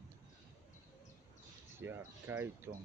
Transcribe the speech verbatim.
Sia kai tong